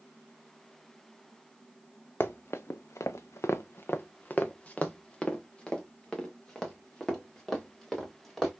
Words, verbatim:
(no speech)